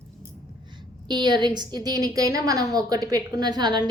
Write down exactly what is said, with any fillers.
Ear rings దీనికైనా మనం ఒకటి పెట్టుకున్న చాలండి.